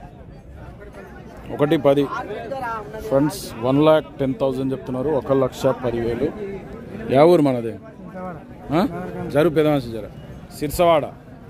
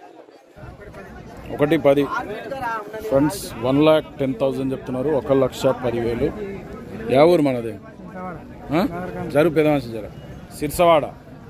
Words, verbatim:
ఒకటి పది friends, one lakh ten thousand చెప్తున్నారు. ఒక లక్ష పదివేలు. యా ఊరు మనది? జరు పెదమాసి జర సిర్సవాడ.